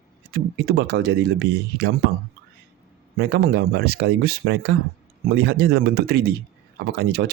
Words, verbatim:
itu itu bakal jadi lebih gampang. Mereka menggambar sekaligus mereka melihatnya dalam bentuk tiga D. Apakah ini cocok?